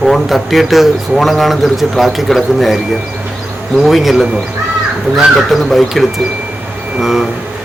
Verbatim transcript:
Phone തട്ടിയിട്ട് ഫോണെങ്ങാനും തെറിച്ച് ട്രാക്കിൽ കിടക്കുന്നതായിരിക്കാം, മൂവിങ് അല്ലെന്ന് പറഞ്ഞു. അപ്പം ഞാൻ പെട്ടെന്ന് ബൈക്കെടുത്ത്